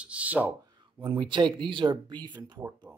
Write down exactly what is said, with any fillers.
So when we take, these are beef and pork bones.